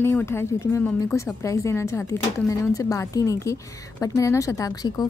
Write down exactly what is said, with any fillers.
नहीं उठाया क्योंकि मैं मम्मी को सरप्राइज़ देना चाहती थी, तो मैंने उनसे बात ही नहीं की। बट मैंने ना शताक्षी को